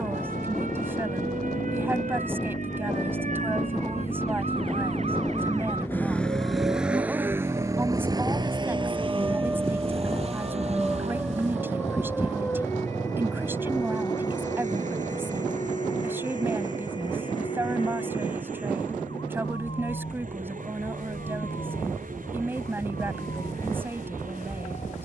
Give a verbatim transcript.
Would the felon, he had but escaped the gallows to toil through all his life in irons, as a man of man. Almost all his thanks for the United States enterprise with him the great unity of Christianity. In Christian morality is everywhere the same. A shrewd man of business, a thorough master of his trade, troubled with no scruples of honor or of delicacy, he made money rapidly and saved it when made.